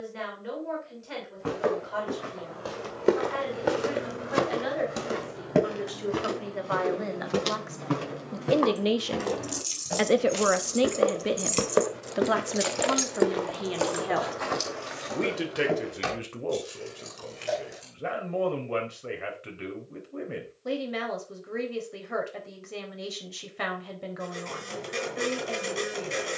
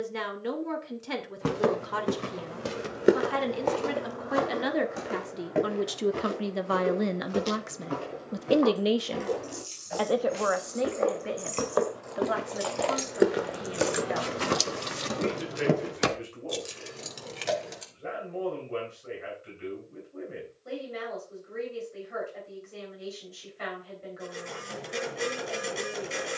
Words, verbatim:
was now no more content with her little cottage piano, but had an instrument of quite another capacity on which to accompany the violin of the blacksmith. With indignation, as if it were a snake that had bit him, the blacksmith flung from him the key and rebelled. We detectives are used to all sorts of complications, and more than once they have to do with women. Lady Malice was grievously hurt at the examination she found had been going on, weary and weary.